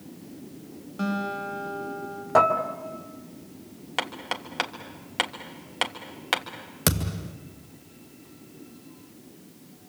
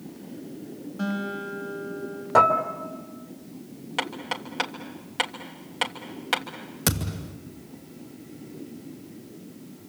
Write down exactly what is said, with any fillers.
(no speech)